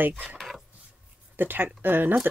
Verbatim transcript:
like the tech, uh, not the